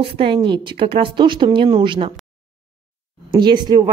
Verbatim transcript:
толстая нить, как раз то, что мне нужно. Если у вас